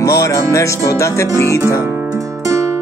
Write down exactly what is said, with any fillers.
Moram nešto da te pitam,